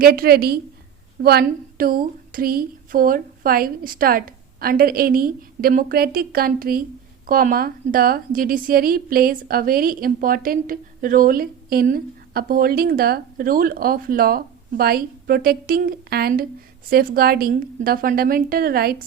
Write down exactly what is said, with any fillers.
Get ready. one, two, three, four, five, start. Under any democratic country, comma, the judiciary plays a very important role in upholding the rule of law by protecting and safeguarding the fundamental rights